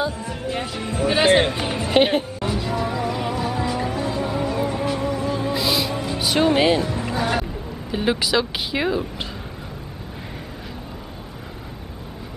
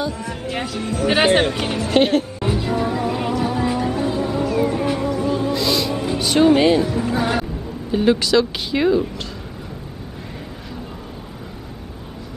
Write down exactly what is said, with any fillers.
Okay. Zoom in. It looks so cute.